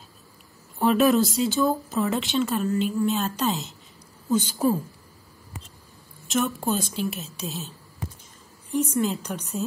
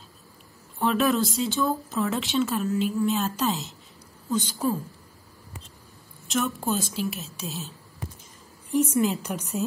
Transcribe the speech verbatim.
Order उससे जो production करने में आता है उसको जॉब कॉस्टिंग कहते हैं। इस मेथड से